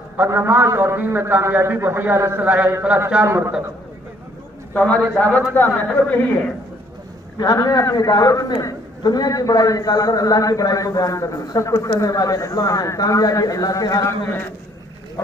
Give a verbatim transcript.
और नमाज और दीन में कामयाबी को हैया अला सलाह फलाह चार मरतबा। तो हमारी दावत का महत्व यही है कि हमने अपनी दावत में दुनिया की बड़ाई निकालकर अल्लाह की बड़ाई को बयान करना। सब कुछ करने वाले अल्लाह हैं, कामयाबी अल्लाह के हाथ में है।